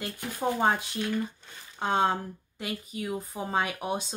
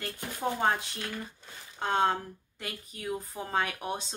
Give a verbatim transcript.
thank you for watching. Um, thank you for my awesome